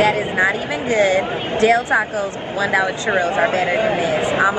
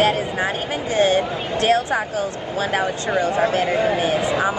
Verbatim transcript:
That is not even good. Del Taco's one dollar churros are better than this. I'm